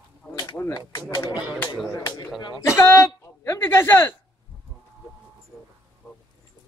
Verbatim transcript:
Cukup. Implication.